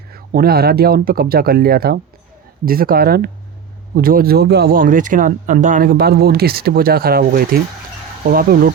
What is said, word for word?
उन्हें हरा दिया, उन पे कब्जा कर लिया था, जिस कारण जो जो भी वो अंग्रेज़ के अंदर आने के बाद वो उनकी स्थिति बहुत ज़्यादा ख़राब हो गई थी और वहाँ पे लूट